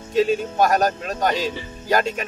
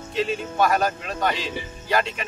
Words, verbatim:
केलेली पाहायला मिळत आहे। या ठिकाणी